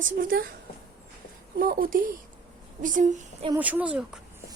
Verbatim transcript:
Burada. Ama o değil. Bizim emoçumuz yok.